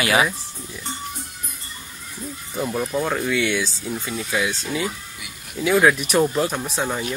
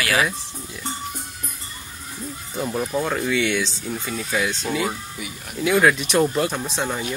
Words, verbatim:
ya. Guys, iya. Tombol power wis Infinix guys. Ini ini udah dicoba sama sananya.